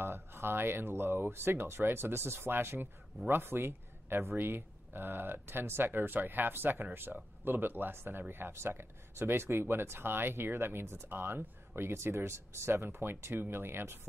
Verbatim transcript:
uh, high and low signals, right? So this is flashing roughly every uh, ten sec or sorry half second or so, a little bit less than every half second. So basically, when it's high here, that means it's on, or you can see there's seven point two milliamps